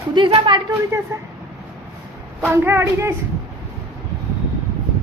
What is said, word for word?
કૂદી જા, પાટી તોડી જશે, પંખા અડી જઈશ.